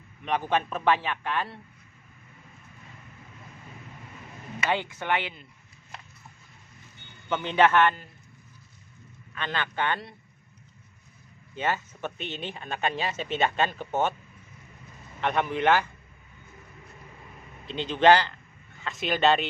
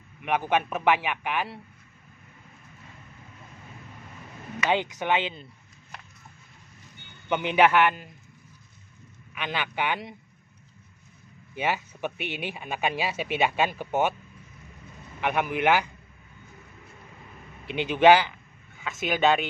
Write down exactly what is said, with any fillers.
melakukan perbanyakan, baik selain pemindahan anakan ya, seperti ini anakannya saya pindahkan ke pot. Alhamdulillah ini juga hasil dari